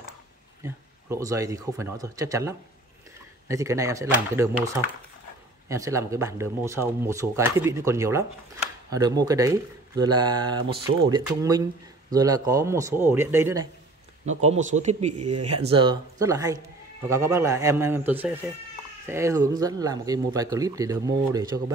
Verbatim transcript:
nhá. Độ dày thì không phải nói rồi, chắc chắn lắm. Đấy thì cái này em sẽ làm cái demo sau. Em sẽ làm một cái bản demo sau, một số cái thiết bị nó còn nhiều lắm. À, demo cái đấy, rồi là một số ổ điện thông minh, rồi là có một số ổ điện đây nữa này. Nó có một số thiết bị hẹn giờ rất là hay. Và các bác là em em Tuấn sẽ sẽ sẽ hướng dẫn làm một cái một vài clip để demo để cho các bác